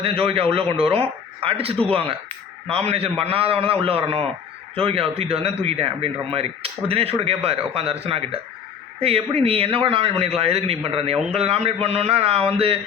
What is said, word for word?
ஜோவிகா உள்ளே கொண்டு வரும், அடித்து தூக்குவாங்க. நாமினேஷன் பண்ணாதவனை தான் உள்ளே வரணும், ஜோவிகாவை தூக்கிட்டு வந்தேன் தூக்கிட்டேன் அப்படின்ற மாதிரி. அப்போ தினேஷ் கூட கேட்பார் உட்காந்து அர்ச்சனா கிட்ட, ஏய் எப்படி நீ என்ன கூட நாமினேட் பண்ணிக்கலாம், எதுக்கு நீ பண்ணுற, நீ உங்களை நாமினேட் பண்ணணுன்னா நான் வந்து